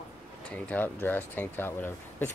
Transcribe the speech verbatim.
Tank top, dress, tank top, whatever. It's